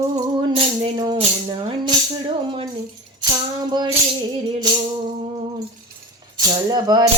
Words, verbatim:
નંદનો નાનકડો મને સાંભળે રે લોન. જલ ભર